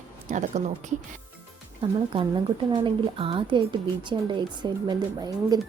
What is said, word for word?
അതൊക്കെ നോക്കി. നമ്മൾ കണ്ണൻകുട്ടനാണെങ്കിൽ ആദ്യമായിട്ട് ബീച്ച് കണ്ട എക്സൈറ്റ്മെൻറ്റ് ഭയങ്കര